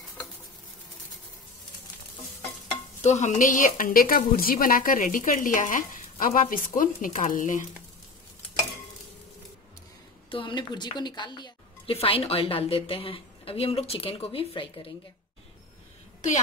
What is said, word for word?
तो हमने ये अंडे का भुर्जी बनाकर रेडी कर लिया है। अब आप इसको निकाल लें। तो हमने भुर्जी को निकाल लिया। रिफाइन ऑयल डाल देते हैं। अभी हम लोग चिकन को भी फ्राई करेंगे।